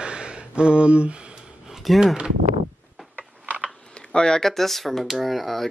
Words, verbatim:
Um, yeah. Oh yeah, I got this from a girl. Uh,